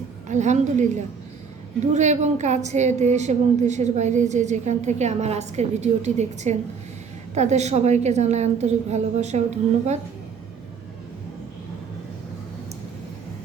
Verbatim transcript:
আলহামদুলিল্লাহ, দূরে এবং কাছে, দেশ এবং দেশের বাইরে যে যেখান থেকে আমার আজকের ভিডিওটি দেখছেন তাদের সবাইকে জানাই আন্তরিক ভালোবাসা ও ধন্যবাদ।